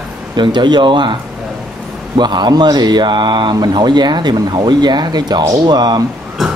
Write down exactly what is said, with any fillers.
Đường chở vô hả? Bữa hổm thì à, mình hỏi giá thì mình hỏi giá cái chỗ à,